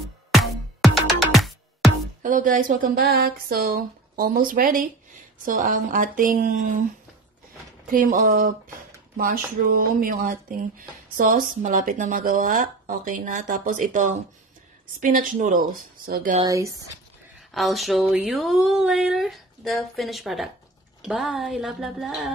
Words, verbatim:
Hello guys, welcome back. So, almost ready. So, ang ating cream of mushroom, yung ating sauce, malapit na magawa. Okay na. Tapos, itong spinach noodles. So, guys, I'll show you later the finished product. Bye! Love, love, love!